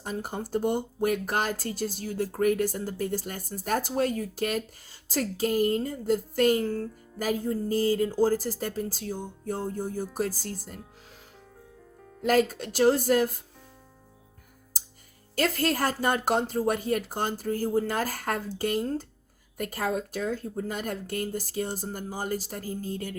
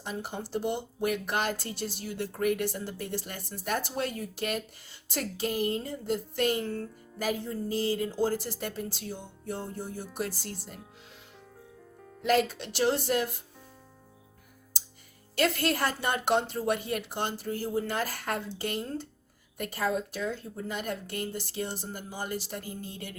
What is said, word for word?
uncomfortable, where God teaches you the greatest and the biggest lessons. That's where you get to gain the thing that you need in order to step into your your your, your good season. Like Joseph, if he had not gone through what he had gone through, he would not have gained the character, he would not have gained the skills and the knowledge that he needed